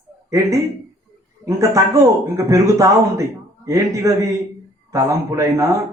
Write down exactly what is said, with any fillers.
ఏంటి? ఇంకా తగ్గవు, ఇంకా పెరుగుతూ ఉంది. ఏంటివి అవి? తలంపులైనా